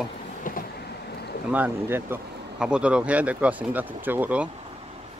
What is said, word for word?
그만 이제 또 가보도록 해야 될 것 같습니다. 북쪽으로.